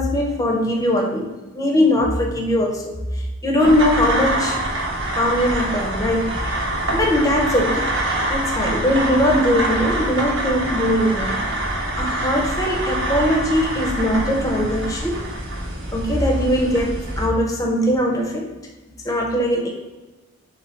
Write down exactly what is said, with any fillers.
may forgive you only, maybe not forgive you also. You don't know how much harm you have done, right? But that's okay. It's fine. Don't do not go to do not think do A heartfelt apology is not a transaction, okay, that you will get out of something out of it. It's not like